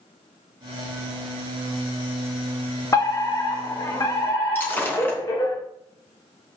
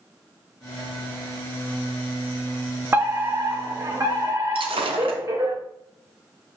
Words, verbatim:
(no speech)